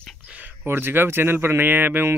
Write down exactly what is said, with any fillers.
और जगह भी चैनल पर नए आए हैं